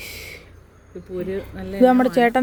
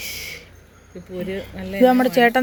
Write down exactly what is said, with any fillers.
ഇത് നമ്മുടെ ചേട്ടൻ